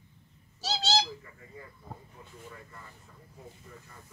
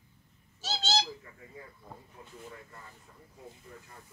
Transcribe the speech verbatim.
ช่วยกับในแง่ของคนดูรายการสังคมประชาชน